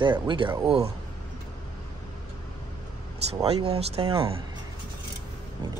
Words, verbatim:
That we got oil. So why you won't stay on?